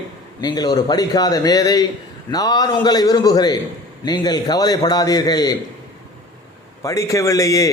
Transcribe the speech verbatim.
நீங்கள் ஒரு படிக்காத மேதை, நான் உங்களை விரும்புகிறேன், நீங்கள் கவலைப்படாதீர்கள். படிக்கவில்லையே